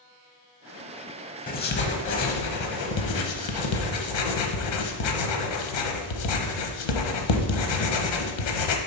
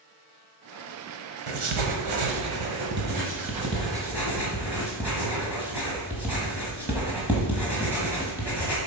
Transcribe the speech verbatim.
(no speech)